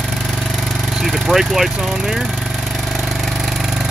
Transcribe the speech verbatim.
See the brake lights on there.